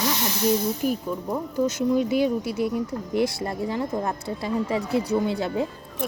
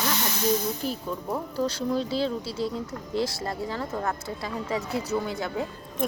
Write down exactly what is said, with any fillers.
আজকে রুটি করব। তো সিমুই দিয়ে রুটি দিয়ে কিন্তু বেশ লাগে জানো তো, রাত্রেটা কিন্তু আজকে জমে যাবে।